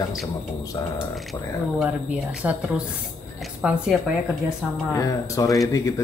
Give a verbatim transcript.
sama pengusaha Korea. Luar biasa, terus ekspansi apa ya kerjasama. Ya, sore ini kita